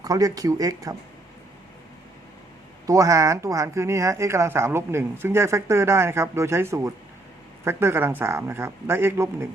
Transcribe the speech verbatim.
เขาเรียก คิว เอ็กซ์ ครับตัวหารตัวหารคือนี่ฮะ x กำลังสามลบหนึ่งซึ่งแยกแฟกเตอร์ได้นะครับโดยใช้สูตรแฟกเตอร์กำลังสามนะครับได้ x ลบหนึ่ง